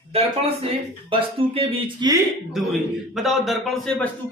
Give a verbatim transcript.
दर्पण से वस्तु के बीच की दूरी बताओ। दर्पण से वस्तु